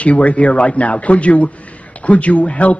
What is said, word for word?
she were here right now. Could you, could you help